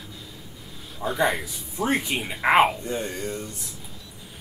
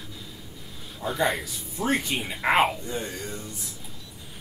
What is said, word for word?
Our guy is freaking out. Yeah, he is.